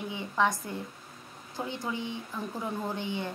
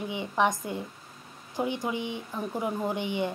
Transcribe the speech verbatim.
पास से थोड़ी थोड़ी अंकुरन हो रही है।